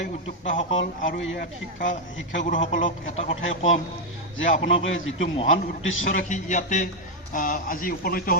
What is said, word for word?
উদ্যোক্তাসকল আৰু ইয়াত শিক্ষা শিক্ষাগুৰুসকলক এটা কথাই ক'ম যে আপোনালোকে যিটো মহান উদ্দেশ্য ৰাখি ইয়াতে আজি উপনীত